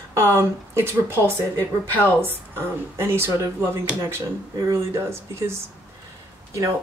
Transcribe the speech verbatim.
Um, it's repulsive. It repels um, any sort of loving connection. It really does, because, you know,